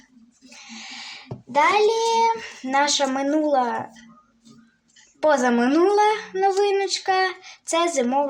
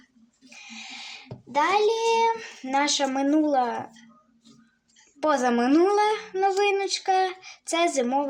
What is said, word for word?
Далі наша минула, позаминула новиночка – це зимова